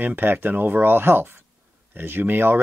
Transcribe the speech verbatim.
impact on overall health. As you may already